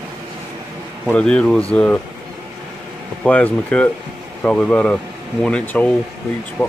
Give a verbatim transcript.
What I did was uh, a plasma cut, probably about a one inch hole each spot.